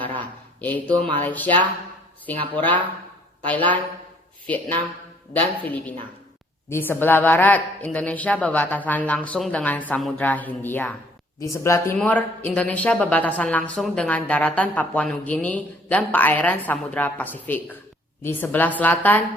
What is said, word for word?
negara, yaitu Malaysia, Singapura, Thailand, Vietnam, dan Filipina. Di sebelah barat, Indonesia berbatasan langsung dengan Samudra Hindia. Di sebelah timur, Indonesia berbatasan langsung dengan daratan Papua Nugini dan perairan Samudra Pasifik. Di sebelah selatan,